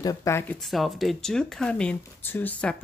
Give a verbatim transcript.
the bag itself, they do come in two separate